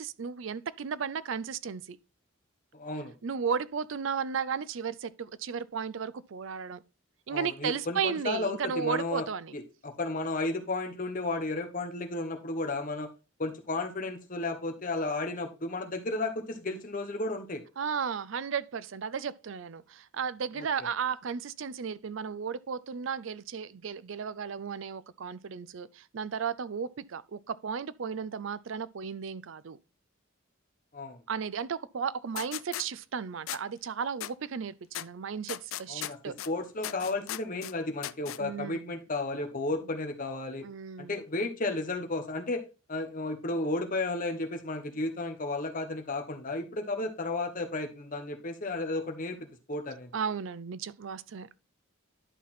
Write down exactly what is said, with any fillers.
స్ నువ్వు ఎంత కింద పడినా కన్సిస్టెన్సీ. అవును. నువ్వు ఓడిపోతున్నావన్నా గాని చివరి సెట్ చివరి పాయింట్ వరకు పోరాడడం. ఇంక అవును. నీకు ఈ కొన్ని కొన్ని తెలిసిపోయింది. సార్లు ఇంక అవుతది. నువ్వు మనం ఓడిపోతావని. ఎ ఒక మనం ఐదు పాయింట్లుండి వాడు ఇరవై పాయింట్ల దగ్గర ఉన్నప్పుడు గూడా, మనం కొంచెం కాన్ఫిడెన్స్‌తో లేపోతే అలా ఆడినప్పుడు మన దగ్గర దాకొచ్చేసి గెలిచిన రోజులు గూడా ఉంటాయి. ఆ! హండ్రెడ్ పర్సెంట్ అదే చెప్తున్నా నేను. ఆహ్, దగ్గర ఓకే. ఆ ఆ కన్సిస్టెన్సీ నేర్పింది. మనం ఓడిపోతున్నా గెలిచే గె గెలవగలము అనే ఒక కాన్ఫిడెన్స్. దాని తర్వాత ఓపిక. ఒక్క పాయింట్ పోయినంత మాత్రాన పోయిందేం కాదు. అవును. అనేది. అంటే ఒక పా ఒక మైండ్‌సెట్ షిఫ్ట్ అన్నమాట. అది చాలా ఓపిక నేర్పించింది. మైండ్‌సెట్ అవును. షిఫ్ట్. అసలు స్పోర్ట్స్‌లో కావాల్సింది మెయిన్‌గా అది మనకి ఒక హ్మ్. కమిట్మెంట్ కావాలి. ఒక ఓర్పు అనేది కావాలి. హ్మ్. అంటే వెయిట్ చేయాలి రిజల్ట్ కోసం. అంటే ఆహ్, ఇప్పుడు ఓడిపోయాంలే అని చెప్పేసి మనకి జీవితం ఇంక వల్ల కాదని కాకుండా, ఇప్పుడు కాకపోతే తర్వాత ప్రయత్నిద్దాం అని చెప్పేసి అదొకటి నేర్పిద్ది స్పోర్ట్ అనేది. అవునండి. నిజం. వాస్తవమే.